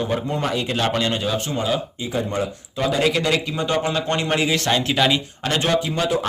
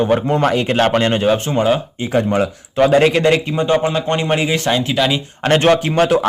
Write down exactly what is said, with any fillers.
તો વર્ગમૂળમાં એક એટલે આપણને એનો જવાબ શું મળે? એક જ મળે. તો આ દરેકે દરેક કિંમતો આપણને કોની મળી ગઈ? સાઇન થીટાની. અને જો આ કિંમતો